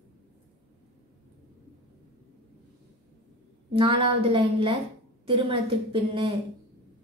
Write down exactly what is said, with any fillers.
நாலாவது லைனில் திருமணத்திற்கு பின்னு